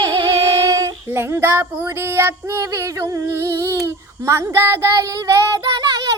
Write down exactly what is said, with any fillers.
ലങ്കാപുരി അഗ്നി വിഴുങ്ങി മങ്കകളിൽ വേദനയെ